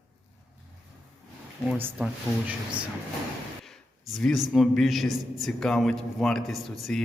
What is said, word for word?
Ось так вийшло. Звісно, більшість цікавить вартість цієї